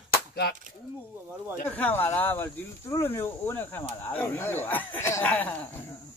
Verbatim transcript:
Got. Come on, I will do the mill. Own a camera. I don't know.